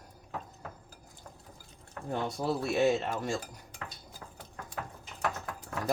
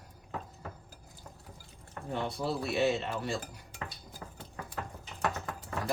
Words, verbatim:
We'll slowly add our milk.